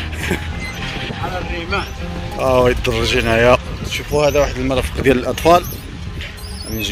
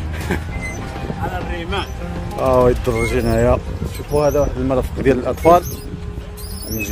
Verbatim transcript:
على الريمان. اه هاي الدراجة هنايا، شوفوا هذا واحد المرافق ديال الأطفال.